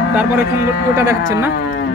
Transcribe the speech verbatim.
তারপরে কোন ওটা দেখাচ্ছেন না?